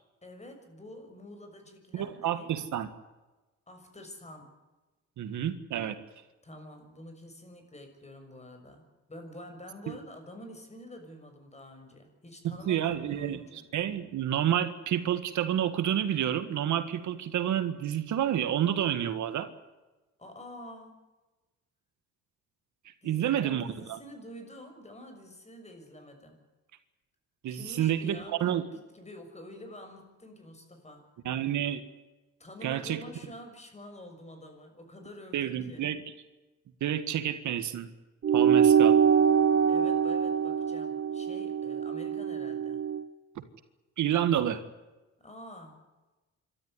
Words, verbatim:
Evet, bu Muğla'da Bu çekilen de bir After After Sun. Hı hı, evet. Tamam, bunu kesinlikle ekliyorum bu arada. Ben, ben, ben bu arada adamın ismini de duymadım daha önce. Hiç Nasıl ya? tanımadığım bir Ee, oyuncu. şey, Normal People kitabını okuduğunu biliyorum. Normal People kitabının dizisi var ya, onda da oynuyor bu adam. Aa, dizi, İzlemedin mi ben onu da? dizisini duydum ama dizisini de izlemedim. Kimmiş bu Dizisindeki de ya? Colonel, Brad Pitt gibi yok. Öyle bir anlattın ki Mustafa. yani Tanımadığıma gerçekten şu an pişman oldum adamı. O kadar övdün sevdim. ki. Direkt, direkt check etmelisin. Paul Mescal. Evet, evet bakacağım. Şey, e, Amerikan herhalde. İrlandalı. Aa,